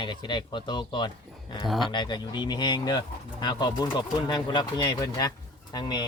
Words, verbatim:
ก็สิได้ขอโตก่อนอ่าทางใดก็อยู่ดีมีแฮงเด้อหาขอบบุญขอบคุณทางผู้รักผู้ใหญ่เพิ่นซะทางแม่